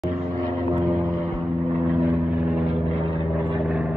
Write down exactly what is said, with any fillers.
(no speech)